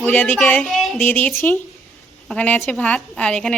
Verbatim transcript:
পূজাদিকে দিয়ে দিয়েছি। ওখানে আছে ভাত আর এখানে